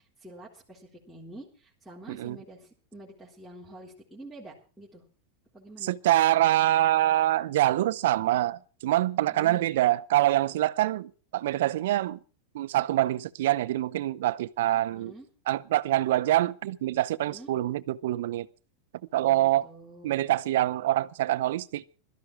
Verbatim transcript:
silat spesifiknya ini sama si Mm-mm. meditasi, meditasi yang holistik ini beda gitu. Apa gimana? Secara jalur sama, cuman penekanan Mm-mm. beda. Kalau yang silat kan meditasinya mm, satu banding sekian ya, jadi mungkin latihan Mm-mm. ang- latihan dua jam, meditasi paling Mm-mm. sepuluh menit, dua puluh menit. Tapi Oh kalau gitu. meditasi yang orang kesehatan holistik